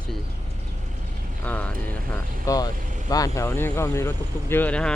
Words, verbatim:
สี่อ่านี่นะฮะก็บ้านแถวนี้ก็มีรถตุ๊กๆเยอะนะฮะ